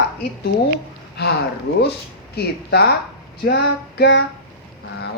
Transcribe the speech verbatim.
itu harus kita jaga. Nah,